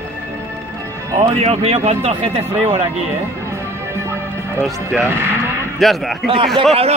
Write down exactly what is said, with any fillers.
Oh, Dios mío, cuánto gente frío por aquí, eh. Hostia. Ya está.